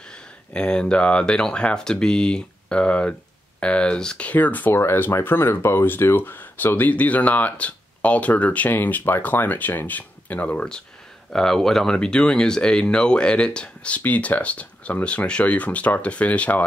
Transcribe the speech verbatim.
and uh, they don't have to be uh, as cared for as my primitive bows do. So these, these are not altered or changed by climate change, in other words. Uh, what I'm going to be doing is a no edit speed test. So I'm just going to show you from start to finish how I